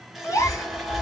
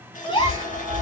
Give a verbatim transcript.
(no speech)